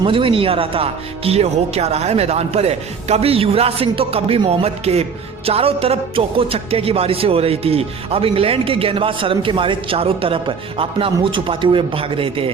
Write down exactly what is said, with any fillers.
समझ में नहीं आ रहा था कि ये हो क्या रहा है मैदान पर। है कभी युवराज सिंह तो कभी मोहम्मद कैफ, चारों तरफ चौको छक्के की बारिशें हो रही थी। अब इंग्लैंड के गेंदबाज शर्म के मारे चारों तरफ अपना मुंह छुपाते हुए भाग रहे थे।